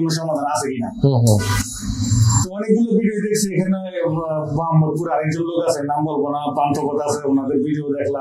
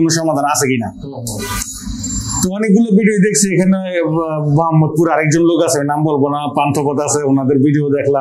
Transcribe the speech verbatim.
সমাধান আছে কিনা। তো অনেকগুলো ভিডিও দেখছি, এখানে মোহাম্মদপুর আরেকজন লোক আছে, নাম বলবো না, পান্থপথ আছে, ওনাদের ভিডিও দেখলাম।